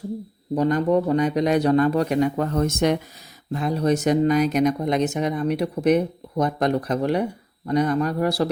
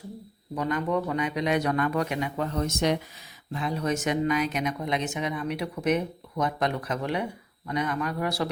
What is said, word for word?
বনাব, বনাই পেলাই জনাব কেনেকুৱা হৈছে, ভাল হৈছে নাই, কেনেকুৱা লাগিছে। কাৰণ আমিতো খুবেই সোৱাদ পালোঁ খাবলৈ, মানে আমাৰ ঘৰৰ চবেই